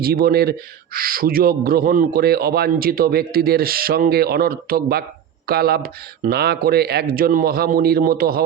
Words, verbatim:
জীবনের সুযোগ গ্রহণ করে অবাঞ্ছিত ব্যক্তিদের সঙ্গে অনর্থক বাক্যালাপ না করে একজন মহামুনির মতো হওয়া